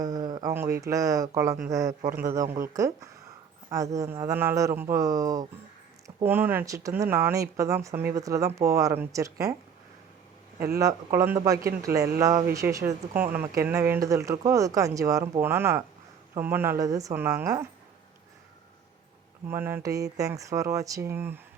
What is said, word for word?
அவங்க வீட்டில் குழந்த பிறந்தது அவங்களுக்கு. அது அதனால் ரொம்ப போகணுன்னு நினச்சிட்டு இருந்து நானே இப்போ தான் சமீபத்தில் தான் போக ஆரம்பிச்சிருக்கேன். எல்லா குழந்த பாக்கியன்ட்டு இல்லை, எல்லா விசேஷத்துக்கும் நமக்கு என்ன வேண்டுதல் இருக்கோ அதுக்கு அஞ்சு வாரம் போனால் நான் ரொம்ப நல்லது சொன்னாங்க. ரொம்ப நன்றி. தேங்க்ஸ் ஃபார் வாட்சிங்.